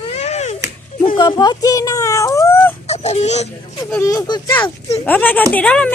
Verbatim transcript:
một cờ phố chi nào. Ờ, phải còn tí đó là